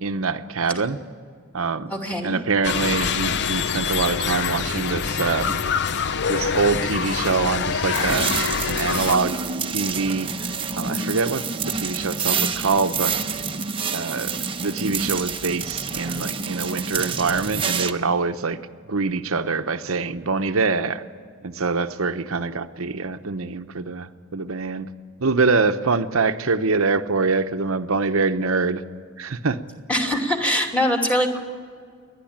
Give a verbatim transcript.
in that cabin. Um, okay. And apparently he, he spent a lot of time watching this uh, this old T V show on just like a, an analog T V. Um, I forget what the T V show itself was called, but uh, the T V show was based in like in a winter environment, and they would always like greet each other by saying "Bon hiver," and so that's where he kind of got the uh, the name for the for the band. A little bit of fun fact trivia there for you, because I'm a Bon Iver nerd. No, that's really cool.